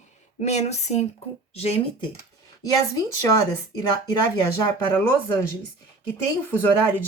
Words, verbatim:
menos cinco G M T. E às vinte horas irá, irá viajar para Los Angeles, que tem um fuso horário de